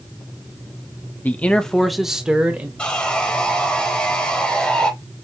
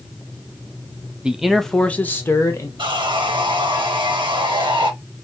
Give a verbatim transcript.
The inner forces stirred and